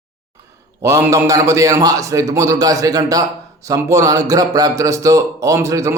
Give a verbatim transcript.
ఓం గం గణపతి నమః. శ్రీ త్రిమూర్తులుగా శ్రీకంఠ సంపూర్ణ అనుగ్రహ ప్రాప్తిరస్తు. ఓం శ్రీ